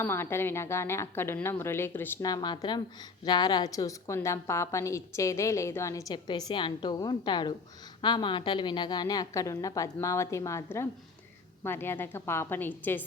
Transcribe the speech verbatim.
ఆ మాటలు వినగానే అక్కడున్న మురళీకృష్ణ మాత్రం రారా చూసుకుందాం, పాపని ఇచ్చేదే లేదు అని చెప్పేసి అంటూ ఉంటాడు. ఆ మాటలు వినగానే అక్కడున్న పద్మావతి మాత్రం మర్యాదగా పాపని ఇచ్చేసి